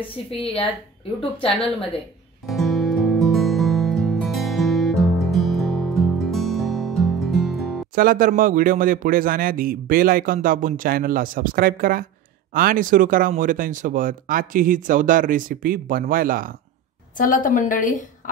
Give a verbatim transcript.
Recipe या YouTube channel मध्ये चला तर मग व्हिडिओमध्ये पुढे जाण्याआधी बेल आयकॉन दाबून चॅनलला सबस्क्राइब करा आणि सुरू करा मोरेताईंसोबत आजची ही चवदार रेसिपी बनवायला। चला तर मंडळी